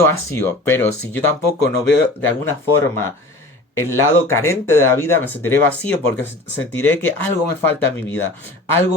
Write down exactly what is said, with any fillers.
vacío, pero si yo tampoco no veo de alguna forma el lado carente de la vida, me sentiré vacío porque sentiré que algo me falta en mi vida, algo